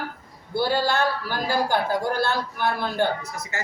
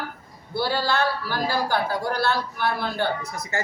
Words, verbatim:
गोरेलाल मंडल का था, गोरेलाल कुमार मंडल।